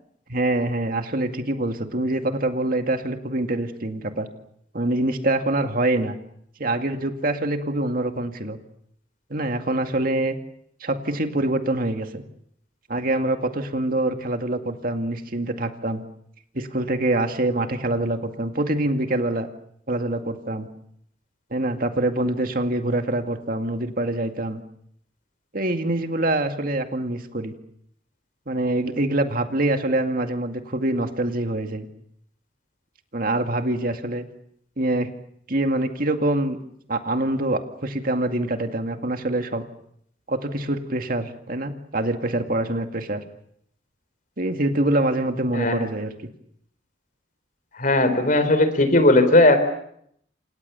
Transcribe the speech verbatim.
হ্যাঁ হ্যাঁ, আসলে ঠিকই বলছো, তুমি যে কথাটা বললে এটা আসলে খুবই ইন্টারেস্টিং ব্যাপার। মানে জিনিসটা এখন আর হয় না। সে আগের যুগটা আসলে খুবই অন্যরকম ছিল, না এখন আসলে সবকিছুই পরিবর্তন হয়ে গেছে। আগে আমরা কত সুন্দর খেলাধুলা করতাম, নিশ্চিন্তে থাকতাম। স্কুল থেকে আসে মাঠে খেলাধুলা করতাম, প্রতিদিন বিকেল বেলা খেলাধুলা করতাম, তাই না? তারপরে বন্ধুদের সঙ্গে ঘোরাফেরা করতাম, নদীর পাড়ে যাইতাম। তো এই জিনিসগুলা আসলে এখন মিস করি। মানে এই- এইগুলা ভাবলেই আসলে আমি মাঝে মধ্যে খুবই নস্টালজিক হয়ে যাই। মানে আর ভাবি যে আসলে ইয়ে কি মানে কিরকম আ- আনন্দ খুশিতে আমরা দিন কাটাতাম। এখন আসলে সব কত কিছুর প্রেসার, তাই না? কাজের প্রেসার, পড়াশোনার প্রেসার, এই স্মৃতিগুলো মাঝে মধ্যে মনে হ্যাঁ পড়ে যায় আর কি। হ্যাঁ, তুমি আসলে ঠিকই বলেছো।